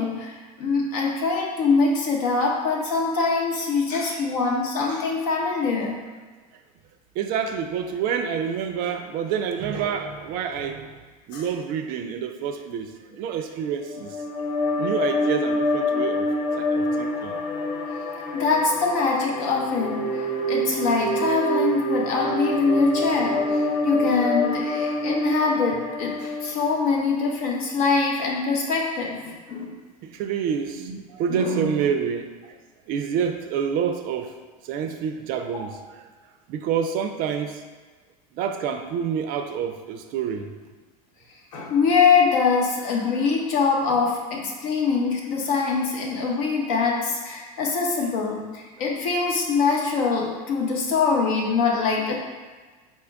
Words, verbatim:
Mm, I try to mix it up, but sometimes you just want something familiar. Exactly, but when I remember, but then I remember why I love reading in the first place. Not experiences, new ideas and different way of, of thinking. That's the magic of it. It's like traveling without leaving your chair. You can inhabit it, so many different life and perspective. It really is. Project Summary is yet a lot of scientific jargons because sometimes that can pull me out of a story. Weir does a great job of explaining the science in a way that's accessible. It feels natural to the story, not like a